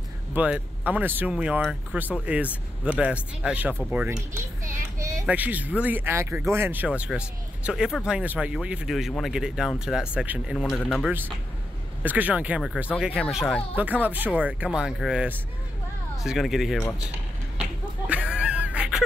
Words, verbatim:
but I'm gonna assume we are. Crystal is the best at shuffleboarding. Like, she's really accurate. Go ahead and show us, Chris. So if we're playing this right, you, what you have to do is you want to get it down to that section in one of the numbers. It's because you're on camera, Chris. Don't get camera shy. Don't come up short. Come on, Chris. She's gonna get it here. Watch.